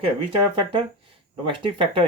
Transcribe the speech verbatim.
Okay, which type of factor? Domestic factor